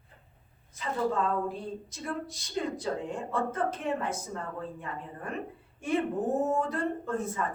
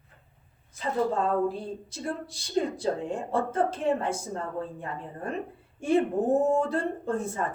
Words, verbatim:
사도 바울이 지금 십일 절에 어떻게 말씀하고 있냐면은 이 모든 은사들,